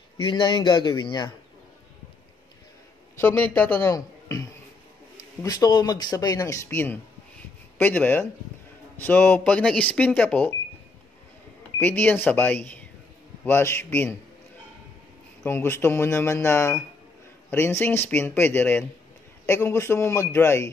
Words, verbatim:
Yun lang yung gagawin niya. So, may nagtatanong, gusto ko magsabay ng spin. Pwede ba yun? So, pag nag-spin ka po, pwede yan sabay. Wash, spin. Kung gusto mo naman na rinsing spin, pwede rin. Eh, kung gusto mo mag-dry,